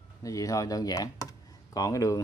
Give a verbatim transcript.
Như vậy thôi, đơn giản. Còn cái đường